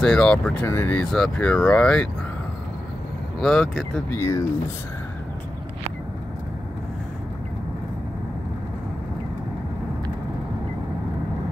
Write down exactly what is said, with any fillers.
estate opportunities up here, right? Look at the views.